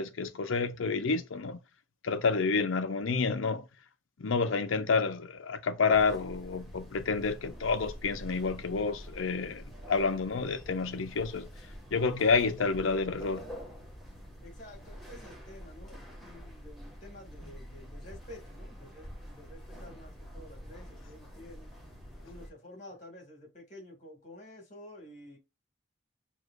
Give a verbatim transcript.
es que es correcto y listo, ¿no? Tratar de vivir en armonía, ¿no? No vas a intentar acaparar o, o pretender que todos piensen igual que vos, eh, hablando, ¿no?, de temas religiosos. Yo creo que ahí está el verdadero error. Exacto, ese es el tema, ¿no? El tema de, de, de respeto, ¿no? De respetar más que todo las creencias que uno tiene. Uno se ha formado tal vez desde pequeño con, con eso y